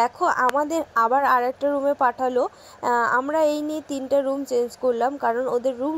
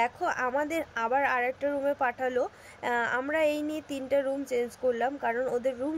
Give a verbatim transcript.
দেখো আমাদের আবার আরেকটা রুমে পাঠালো। আমরা এই নিয়ে তিনটা রুম চেঞ্জ করলাম, কারণ ওদের রুম